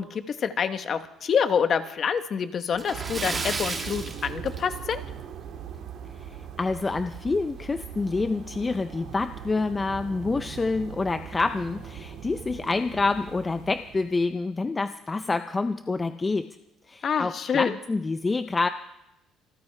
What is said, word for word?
Gibt es denn eigentlich auch Tiere oder Pflanzen, die besonders gut an Ebbe und Flut angepasst sind? Also an vielen Küsten leben Tiere wie Wattwürmer, Muscheln oder Krabben, die sich eingraben oder wegbewegen, wenn das Wasser kommt oder geht. Ah, Auch schön. Pflanzen wie Seegras